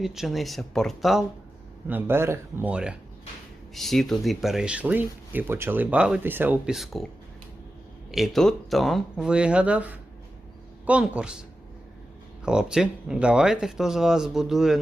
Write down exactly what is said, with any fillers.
відчинився портал на берег моря. Всі туди перейшли і почали бавитися у піску. І тут Том вигадав конкурс. Хлопці, давайте хто з вас збудує